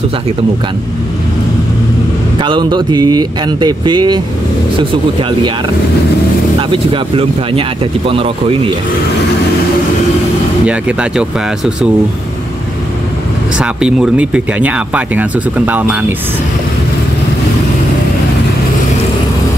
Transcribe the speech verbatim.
susah ditemukan. Kalau untuk di N T B susu kuda liar, tapi juga belum banyak ada di Ponorogo ini ya. Ya kita coba susu sapi murni, bedanya apa dengan susu kental manis.